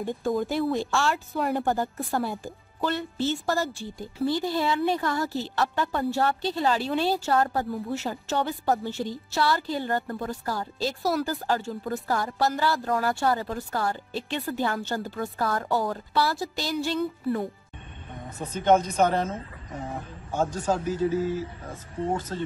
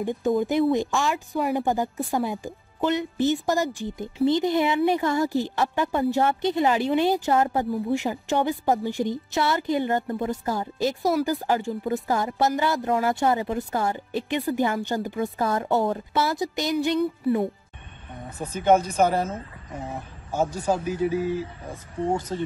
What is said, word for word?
तोड़ते हुए आठ स्वर्ण पदक समेत कुल बीस पदक जीते। मीत हेयर ने कहा कि अब तक पंजाब के खिलाड़ियों ने चार पद्म भूषण, चौबीस पद्मश्री, चार खेल रत्न पुरस्कार, एक सौ उनतीस अर्जुन पुरस्कार, पंद्रह द्रोणाचार्य पुरस्कार, इक्कीस ध्यानचंद पुरस्कार और पांच तेंजिंग नो। सत श्री अकाल जी सारिਆਂ ਨੂੰ। ਅੱਜ ਸਾਡੀ ਜਿਹੜੀ ਸਪੋਰट्स